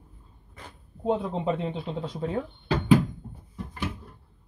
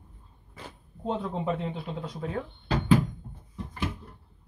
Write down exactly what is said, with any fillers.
Cuatro compartimentos con tapa superior.